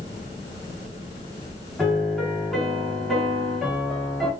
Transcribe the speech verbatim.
(no speech)